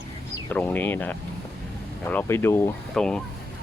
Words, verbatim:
ตรงนี้นะเดี๋ยวเราไปดูตรง